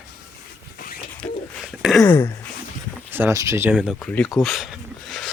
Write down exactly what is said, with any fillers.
Zaraz przejdziemy do królików.